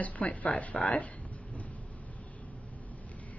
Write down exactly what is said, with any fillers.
zero point five five.